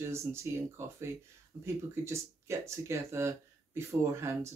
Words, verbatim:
and tea and coffee, and people could just get together beforehand